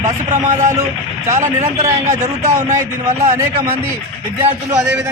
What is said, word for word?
Bus ప్రమాదాలు చాలా నిరంతరాయంగా జరుగుతూ ఉన్నాయి. దీనివల్ల అనేక మంది విద్యార్థులు అదేవిధంగా